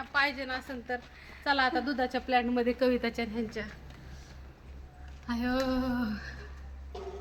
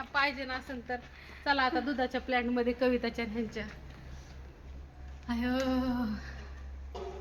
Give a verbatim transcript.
पाहिजे नसेल तर चला आता दुधाच्या प्लॅन्ट मध्ये कविताच्या ह्यांच्या. अयो